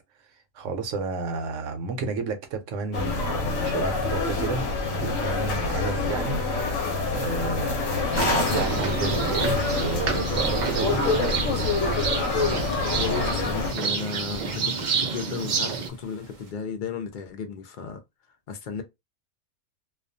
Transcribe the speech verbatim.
خلاص أنا ممكن أجيب لك كتاب كمان شبه الكتاب ده كده، كمان عجبك يعني، آآ أنصحك جدًا تقراه، تقراه كده وتشوف أنا باحب الكتب جدًا وأنت عارف الكتب اللي أنت بتدّيها لي دايمًا بتعجبني، فهاستناك.